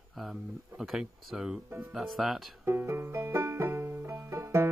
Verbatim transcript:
Um, okay, so that's that.